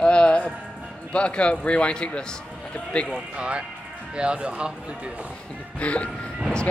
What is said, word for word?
Uh, Buttercup rewind kick this, like a big one. Alright. Yeah, I'll do a half blue do. Let's go.